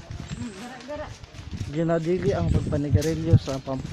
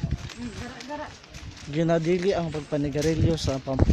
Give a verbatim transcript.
Ginadili ang pagpanigarilyo sa